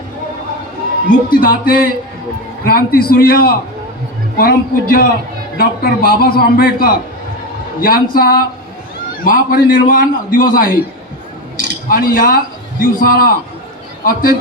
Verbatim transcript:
मुक्तिदाते, क्रांती सूर्य, परमपूज्य डॉक्टर बाबासाहेब आंबेडकर यांचा महापरिनिर्वाण दिवस आहे आणि या दिवसाला अत्यंत